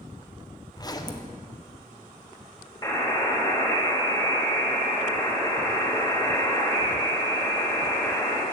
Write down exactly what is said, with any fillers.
(no speech)